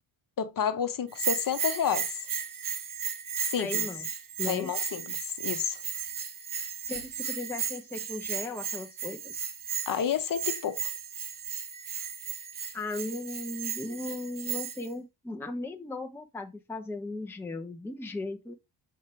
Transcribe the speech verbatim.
Eu pago cinco, sessenta reais. Simples. Mão, né? Aí, mão simples, isso. Simples que tu quiser sem ser com gel, aquelas coisas. Aí é cento e pouco. Ah, não, não, não tenho a menor vontade de fazer um gel de jeito